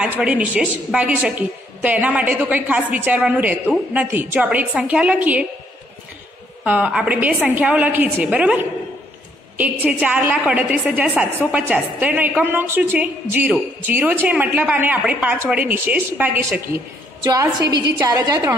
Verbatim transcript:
પાંચ વડે નિશેષ ભાગી શકીએ. તો એના માટે તો કંઈ ખાસ વિચારવાનું રહેતું નથી. જો આપણે એક સંખ્યા લખીએ, આપણે બે સંખ્યાઓ લખી છે બરોબર. એક છે ચાર લાખ અડત્રીસ હજાર સાતસો પચાસ, તો એનો એકમનો અંક શું છે? જીરો. જીરો છે મતલબ આને આપણે પાંચ વડે નિશેષ ભાગી શકીએ. જો આ છે બીજી ચાર હજાર ત્રણસો